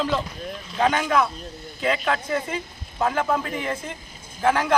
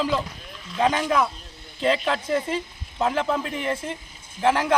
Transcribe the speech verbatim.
ఘనంగా cake cut చేసి పండ్ల పంపిణీ చేసి ఘనంగా